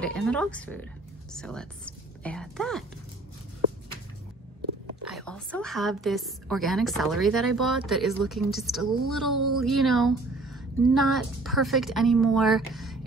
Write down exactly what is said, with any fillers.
it in the dog's food. So let's add that. I also have this organic celery that I bought that is looking just a little, you know, not perfect anymore.